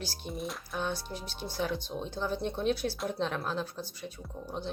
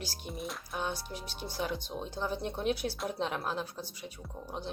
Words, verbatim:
bliskimi, a z kimś bliskim sercu i to nawet niekoniecznie z partnerem, a na przykład z przyjaciółką, rodzeństwem.